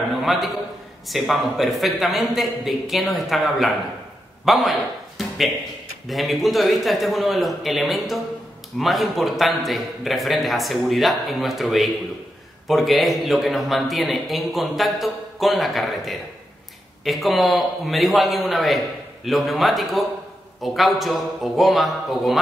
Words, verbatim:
neumático, sepamos perfectamente de qué nos están hablando. ¡Vamos allá! Bien, desde mi punto de vista este es uno de los elementos más importantes referentes a seguridad en nuestro vehículo, porque es lo que nos mantiene en contacto con la carretera. Es como me dijo alguien una vez, los neumáticos o cauchos o gomas o gomas